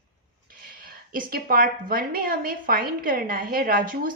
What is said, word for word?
इसके part one में हमें फाइंड करना है राजूज